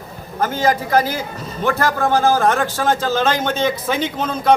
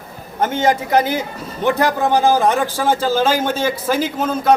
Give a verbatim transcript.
आम्ही या ठिकाणी मोठ्या प्रमाणावर आरक्षणाच्या लढाईमध्ये एक सैनिक म्हणून काम